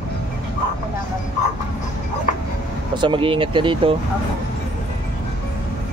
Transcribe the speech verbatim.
Salamat. Basta mag-iingat ka dito. Okay.